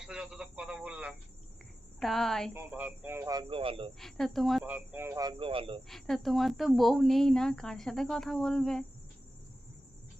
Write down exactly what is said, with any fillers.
কথা বললাম তাই ভাগ্য ভালো। তা তোমার ভাগ্য ভালো তা তোমার তো বউ নেই না, কার সাথে কথা বলবে?